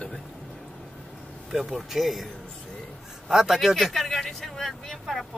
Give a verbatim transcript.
¿Pero por qué? No sé. Ah, para que, que cargar el celular bien para poder